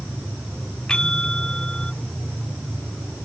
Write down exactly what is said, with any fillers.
(no speech)